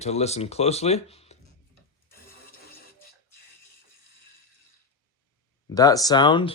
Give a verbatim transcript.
to listen closely. That sound